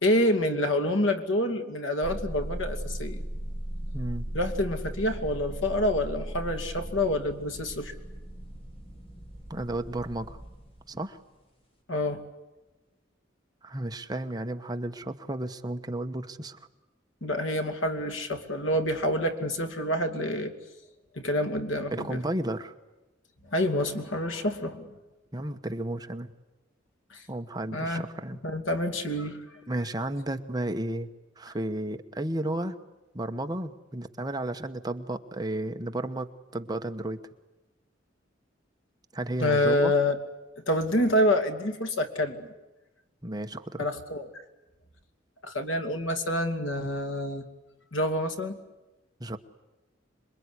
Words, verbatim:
ايه من اللي هقولهم لك دول من ادوات البرمجه الاساسيه؟ مم. لوحه المفاتيح ولا الفأرة ولا محرك الشفره ولا البروسيسور؟ ادوات برمجة، صح. اه. مش فاهم يعني ايه محلل شفرة، بس ممكن اقول بروسيسور. لا، هي محرك الشفره اللي هو بيحول لك من صفر لواحد ل... لكلام قدامك وكده. الكومبايلر. ايوه، اسمه محرك الشفره. يا عم مترجموش انا، هو محلل آه. الشفرة يعني. ما بتعملش بيه. ماشي، عندك بقى ايه في اي لغة برمجة بنستعملها علشان نطبق إيه نبرمج تطبيقات اندرويد؟ هل هي مطلوبة؟ آه. طب اديني طيب اديني فرصه اتكلم. ماشي، خد انا راحتك. اختار. خلينا نقول مثلا آه، جافا مثلا. جا-